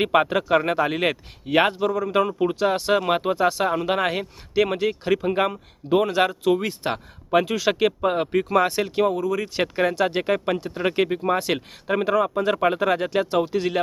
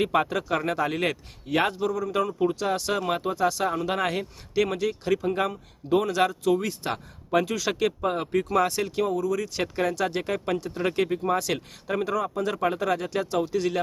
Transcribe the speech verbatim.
पात्र करण्यात आलेले आहेत। याचबरोबर मित्रांनो पुढचं असं महत्त्वाचं असं अनुदान आहे ते म्हणजे खरीप हंगाम दोन हजार चोवीसचा पंचवीस टक्के प पीक विमा असेल किंवा उर्वरित शेतकऱ्यांचा जे काही पंच्याहत्तर टक्के पीक विमा असेल, तर मित्रांनो आपण जर पाहिलं तर राज्यातल्या चौतीस जिल्ह्या